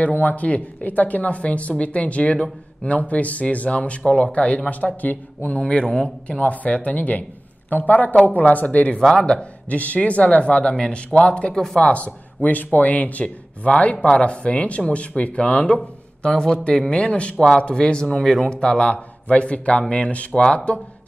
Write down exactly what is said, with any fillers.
um aqui, ele está aqui na frente subtendido, não precisamos colocar ele, mas está aqui o número um, que não afeta ninguém. Então, para calcular essa derivada de x elevado a menos quatro, o que é que eu faço? O expoente vai para frente, multiplicando. Então, eu vou ter menos quatro vezes o número um que está lá, vai ficar menos quatro.